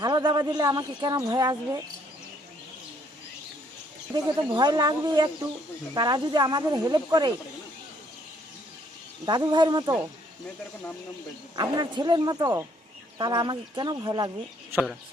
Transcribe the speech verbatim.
ভালো দাবা দিলে আমাকে কেন ভয় আসবে? দেখে তো ভয় লাগবে একটু। তারা যদি আমাদের হেল্প করে দাদু ভাইয়ের মতো, আপনার ছেলের মতো, তাহলে আমাকে কেন ভয় লাগবে?